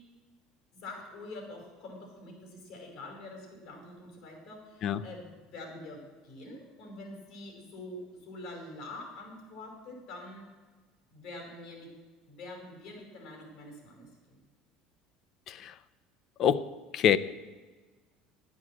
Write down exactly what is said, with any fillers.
sagt, oh ja doch, komm doch mit, das ist ja egal, wer das geplant hat und so weiter, Ja. äh, werden wir gehen. Und wenn sie so, so lala antwortet, dann werden wir, mit, werden wir mit der Meinung meines Mannes gehen. Okay.